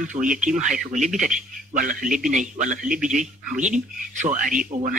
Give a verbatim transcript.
so yettima hay soko lebbitati walla so lebbi nayi walla so lebbi joyi mo yiɗi so ari o wona